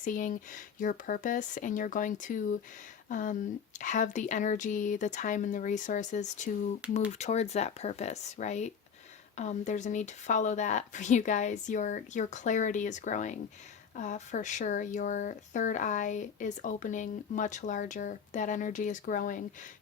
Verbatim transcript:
seeing your purpose, and you're going to um, have the energy, the time, and the resources to move towards that purpose, right? Um, there's a need to follow that for you guys. Your, your clarity is growing. Uh, for sure. Your third eye is opening much larger. That energy is growing.